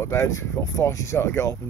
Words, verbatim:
Bed, got to force yourself to get up and